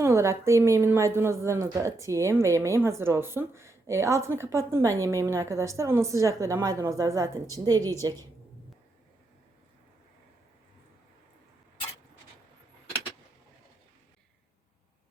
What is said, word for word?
Son olarak da yemeğimin maydanozlarını da atayım ve yemeğim hazır olsun. E, altını kapattım ben yemeğimin arkadaşlar. Onun sıcaklığıyla maydanozlar zaten içinde eriyecek.